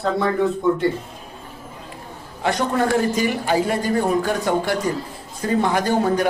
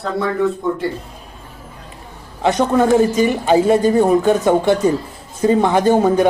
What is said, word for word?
सन्मान news fourteen. Ashoknagar येथील अहिल्यादेवी होळकर चौकातील श्री महादेव मंदिरात